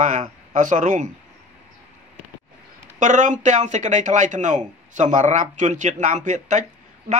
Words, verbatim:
à showroom Pram Tang sẽ cái đây thay thằng nào, sầm rạp chuyên triệt nam Việt tách,